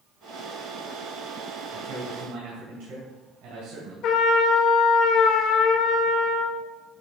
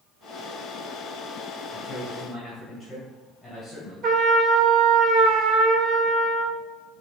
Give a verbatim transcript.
Okay, this is my African trip, and I certainly...